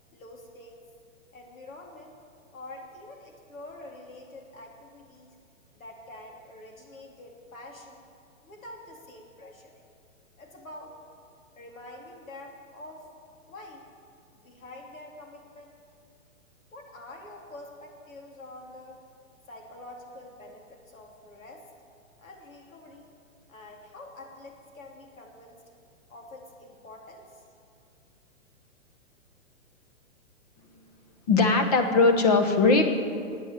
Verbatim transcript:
low stakes, environment, or even explore related activities that can originate their passion without the same pressure. It's about reminding them of why behind their commitment. What are your perspectives on the psychological benefits of rest and recovery, and how athletes can be convinced of its importance? That approach of re-